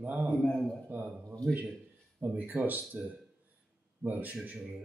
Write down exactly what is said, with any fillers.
Na, well, well, we should, well, because the Welsh are